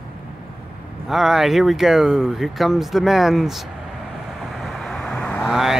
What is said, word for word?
All right, here we go. Here comes the men's. All right.